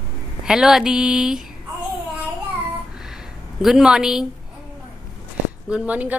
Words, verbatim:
Hello आदि, good morning, good morning.